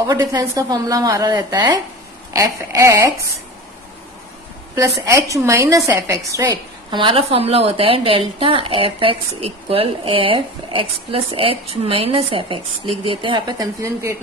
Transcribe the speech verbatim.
Power difference का formula हमारा रहता है F x plus H minus F x, right. हमारा फॉर्मूला होता है delta F x equal F x plus H minus F x. लिख देते हैं यहाँ पे, कंफ्यूजन क्रिएट